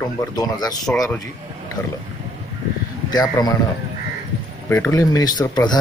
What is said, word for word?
October दोन हजार सोळा रोजी ठरलं. त्याप्रमाणे पेट्रोलियम मिनिस्टर प्रधान